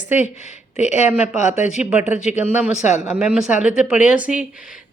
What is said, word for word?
ਤੇ ਤੇ ਇਹ ਮੈਂ ਪਾਤਾ ਜੀ ਬਟਰ ਚਿਕਨ ਦਾ ਮਸਾਲਾ। ਮੈਂ ਮਸਾਲੇ ਤੇ ਪੜਿਆ ਸੀ